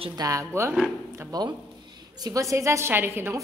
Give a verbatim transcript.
d'água, tá bom? Se vocês acharem que não